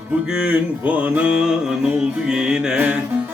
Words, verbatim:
Bugün bana ne oldu yine?